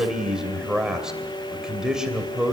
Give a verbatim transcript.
Studies and grasp a condition opposed